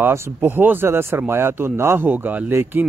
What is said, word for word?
पास बहुत ज़्यादा सरमाया तो ना होगा, लेकिन